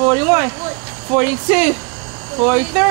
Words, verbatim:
forty-one, forty-two, forty-three.